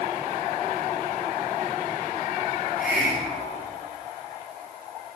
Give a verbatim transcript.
(no speech)